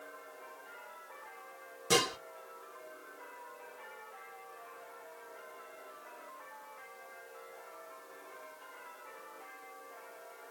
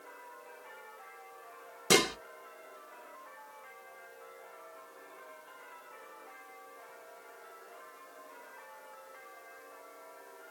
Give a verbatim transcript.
(no speech)